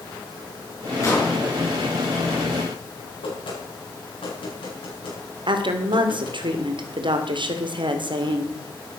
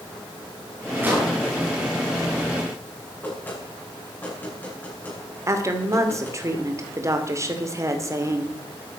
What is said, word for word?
After months of treatment, the doctor shook his head, saying,